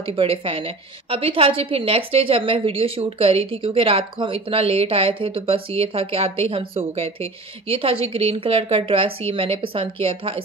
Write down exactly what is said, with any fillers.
बहुत ही बड़े फ़ैन हैं। अभी था जी फिर नेक्स्ट डे जब मैं वीडियो शूट कर रही थी, क्योंकि रात को हम इतना लेट आए थे तो बस ये था कि आते ही हम सो गए थे। ये था जी ग्रीन कलर का ड्रेस, ये मैंने पसंद किया था।